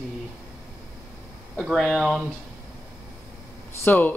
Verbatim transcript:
see a ground. So